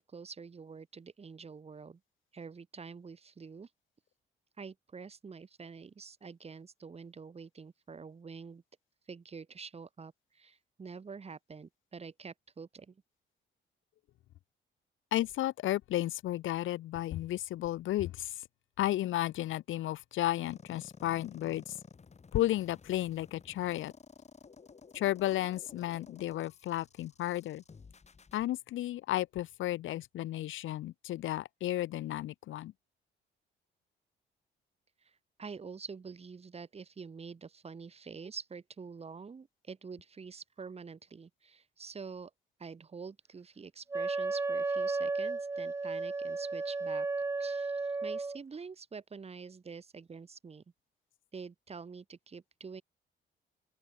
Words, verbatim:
closer you were to the angel world. Every time we flew, I pressed my face against the window waiting for a winged figure to show up. Never happened, but I kept hoping. I thought airplanes were guided by invisible birds. I imagined a team of giant, transparent birds pulling the plane like a chariot. Turbulence meant they were flapping harder. Honestly, I prefer the explanation to the aerodynamic one. I also believe that if you made a funny face for too long, it would freeze permanently. So I'd hold goofy expressions for a few seconds, then panic and switch back. My siblings weaponized this against me. They'd tell me to keep doing